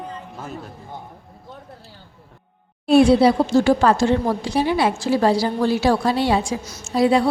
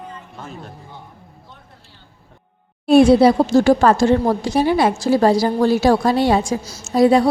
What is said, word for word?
এই যে দেখো দুটো পাথরের মধ্যেখানে না অ্যাকচুয়ালি বজরংবলীটা ওখানেই আছে। আর এই দেখো